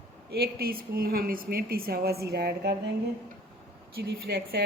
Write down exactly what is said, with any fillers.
एक टीस्पून हम इसमें पिसा हुआ ज़ीरा ऐड कर देंगे, चिली फ्लेक्स